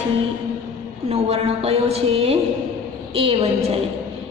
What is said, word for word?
નો વર્ણ કયો છે? એ વંચાય.